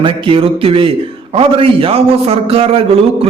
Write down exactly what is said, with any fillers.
ಕ್ಕೆ ಇರುತ್ತಿವೆ. ಆದರೆ ಯಾವ ಸರ್ಕಾರಗಳು